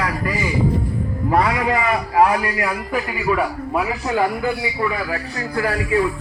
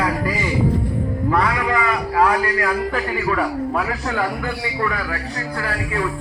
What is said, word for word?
అంటే మానవాళిని అంతటిని కూడా మనుషులందరినీ కూడా రక్షించడానికే